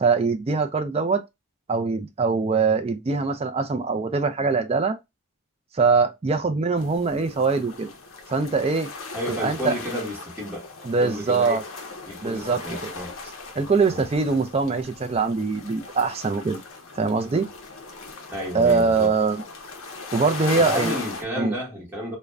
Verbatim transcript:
فيديها كارد دوت، او يد... او يديها مثلا اسهم او تفر حاجه اللي هيديها لها، فياخد منهم هم ايه فوائد وكده. فانت ايه ايوه الكل كده بيستفيد بقى. بالظبط بالظبط كده، الكل بيستفيد ومستوى معيشي بشكل عام بيبقى احسن وكده. فاهم قصدي؟ ايوه. آه وبرده هي الكلام ده الكلام ده